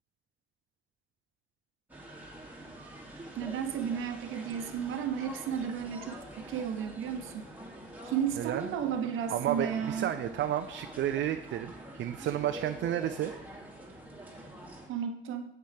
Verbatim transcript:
Nedense Güney Afrika diyesim var ama hepsine de böyle çok okey oluyor biliyor musun? Hindistan'ın Neden? da olabilir Ama aslında be, bir ya. saniye tamam şıkları eleyerek gidelim. Hindistan'ın başkenti neresi? Unuttum.